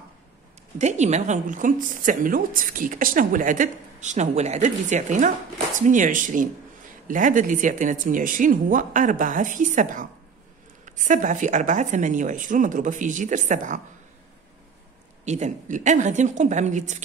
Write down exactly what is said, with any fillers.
دائما غنقول لكم تستعملوا التفكيك. اشنا هو العدد شنو هو العدد اللي تعطينا ثمانية وعشرين؟ العدد اللي تعطينا ثمانية وعشرين هو أربعة في سبعة. سبعة في أربعة ثمانية وعشرين مضروبة في جذر سبعة. إذا الآن غادي نقوم بعملية التفكيك.